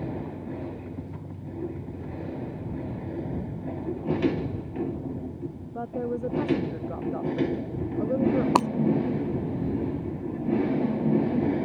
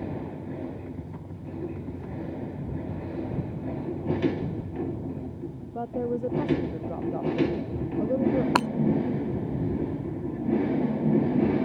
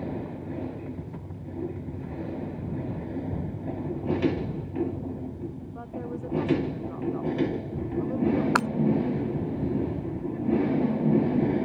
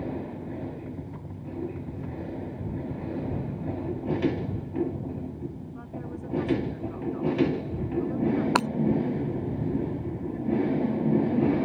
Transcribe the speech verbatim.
But there was a passenger dropped off. A little girl.